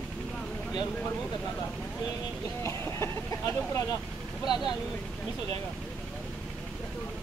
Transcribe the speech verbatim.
यार ऊपर वो करना था। आजा ऊपर आजा, ऊपर आजा, मिस हो जाएगा।